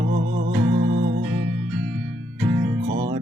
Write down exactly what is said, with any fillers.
ขอ